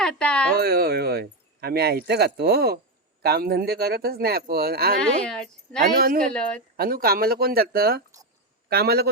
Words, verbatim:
खाता. होय होय होय आम्ही आईचं खातो, कामधंदे करतच नाही आपण. अनु अनु अनु कामाला कोण जातं? कामाला